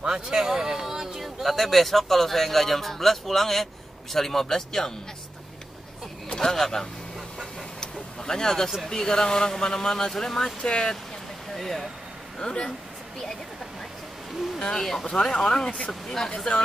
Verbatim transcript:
Macet. Oh, katanya besok kalau saya nggak jam sebelas pulang ya bisa lima belas jam. Gila nggak Kang? Makanya agak sepi sekarang orang kemana-mana soalnya macet. Iya. Udah sepi aja tetap macet. Iya. Soalnya orang sepi maksudnya orang